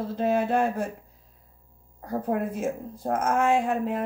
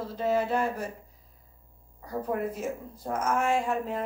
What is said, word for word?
the day I died, but her point of view. So I had a man